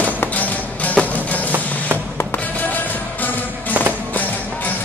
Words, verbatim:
(no speech)